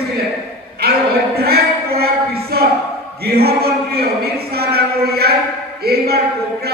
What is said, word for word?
আৰু অধ্যায় কৰাৰ পিছত গৃহমন্ত্ৰী অমিত শ্বাহ ডাঙৰীয়াই এইবাৰ